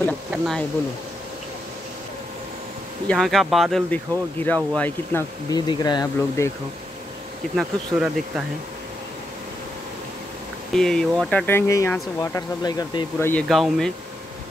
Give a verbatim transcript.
करना है बोलो। यहाँ का बादल देखो गिरा हुआ है, कितना व्यू दिख रहा है आप लोग देखो, कितना खूबसूरत दिखता है। ये वाटर टैंक है, यहाँ से वाटर सप्लाई करते हैं पूरा ये गांव में।